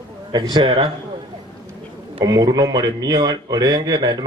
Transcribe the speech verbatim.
ekisera omuru no moremio olenge na